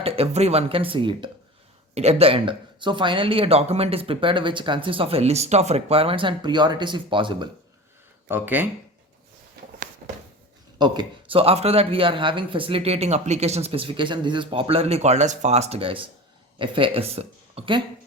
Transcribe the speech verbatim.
everyone can see it at the end. So finally a document is prepared which consists of a list of requirements and priorities if possible. Okay. Okay. So after that we are having facilitating application specification. This is popularly called as FAST, guys. F A S. Okay.